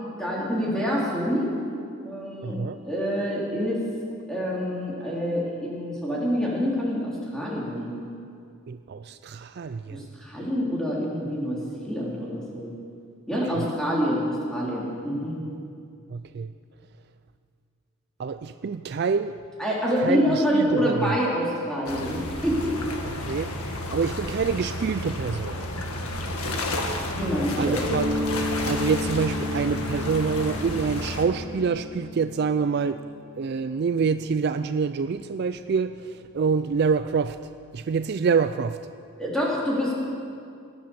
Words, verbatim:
dein Universum, ähm, Mhm. äh, ist, ähm, äh, in soweit ich mich erinnern kann, in Australien. In Australien. Australien oder irgendwie Neuseeland oder so. Ja, Okay, Australien, Australien. Mhm. okay. Aber ich bin kein Ei also in kein Australien gespielter oder Mensch. bei Australien. Okay, aber ich bin keine gespielte Person. Wie meinst du Also das? quasi also jetzt zum Beispiel eine Person, sagen wir mal, irgendein Schauspieler spielt jetzt, sagen wir mal, äh, nehmen wir jetzt hier wieder Angelina Jolie zum Beispiel und Lara Croft. Ich bin jetzt nicht Lara Croft. Äh, doch, du bist